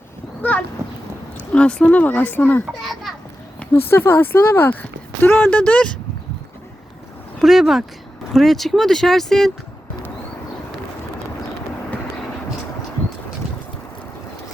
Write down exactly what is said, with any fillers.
Aslana bak, aslana. Mustafa, aslana bak. Dur orada, dur. Buraya bak. Buraya çıkma, düşersin.